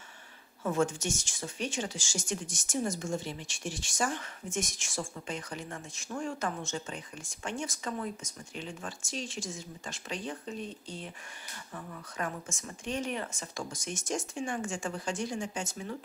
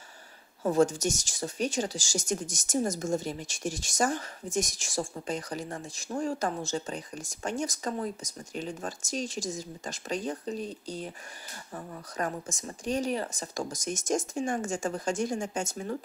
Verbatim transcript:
Вот, в десять часов вечера, то есть с шести до десяти у нас было время четыре часа. В десять часов мы поехали на ночную, там уже проехались и по Невскому, и посмотрели дворцы, и через Эрмитаж проехали, и э, храмы посмотрели, с автобуса, естественно, где-то выходили на пять минут,